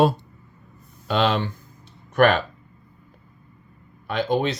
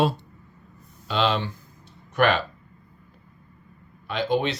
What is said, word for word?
Um, crap. I always